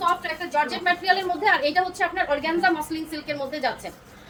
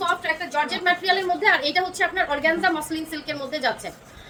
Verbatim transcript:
Soft একটা georgette ম্যাটেরিয়ালের মধ্যে, আর এটা হচ্ছে আপনার অর্গানজা মাসলিন সিল্কের মধ্যে যাচ্ছে।